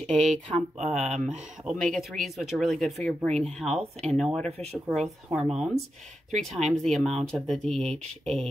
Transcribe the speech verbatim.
a comp, um, omega threes, which are really good for your brain health, and no artificial growth hormones, three times the amount of the D H A.